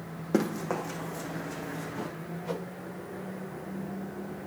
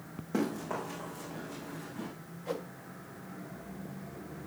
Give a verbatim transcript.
(no speech)